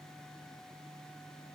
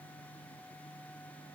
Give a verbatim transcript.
(no speech)